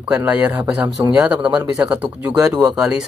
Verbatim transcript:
bukan layar H P Samsungnya, teman-teman bisa ketuk juga dua kali